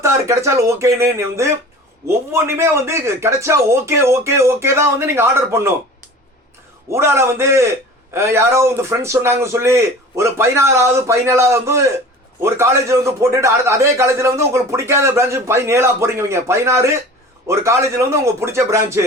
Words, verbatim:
ஆறு கிடைச்சாலும் ஓகேன்னு வந்து ஒவ்வொன்றுமே வந்து கிடைச்சா ஓகே ஓகே ஓகே தான் வந்து நீங்க ஆர்டர் பண்ணும். ஊடால வந்து யாரோ வந்து ஃப்ரெண்ட்ஸ் சொன்னாங்க சொல்லி ஒரு பதினாறாவது பதினேழாவது வந்து ஒரு காலேஜ் வந்து போட்டுட்டு அதே காலேஜ்ல வந்து உங்களுக்கு பிடிக்காத பிரான்ச் பதினேழா போறீங்க. பதினாறு ஒரு காலேஜ்ல வந்து உங்களுக்கு பிடிச்ச பிரான்ச்